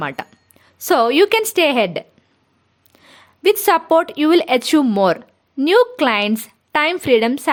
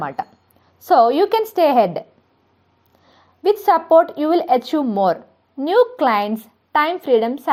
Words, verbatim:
మాట. So you can stay head. With support you will achieve more new clients, time freedom.